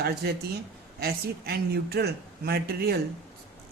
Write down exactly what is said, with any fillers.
Charge रहती हैं। Acid and neutral material